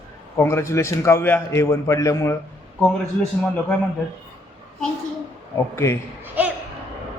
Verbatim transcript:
Congratulation Kavya, ए one पडल्यामुळं. Congratulation म्हणलं काय म्हणतात? थँक्यू. ओके.